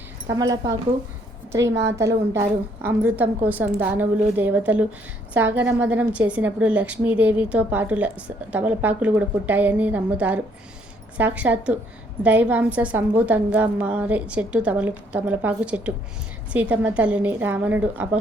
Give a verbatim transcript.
తమలపాకు త్రిమాతలు ఉంటారు. అమృతం కోసం దానవులు, దేవతలు సాగరమదనం చేసినప్పుడు లక్ష్మీదేవితో పాటు తమలపాకులు కూడా పుట్టాయని నమ్ముతారు. సాక్షాత్తు దైవాంశ సంభూతంగా మారే చెట్టు తమల తమలపాకు చెట్టు. సీతమ్మ తల్లిని రావణుడు అప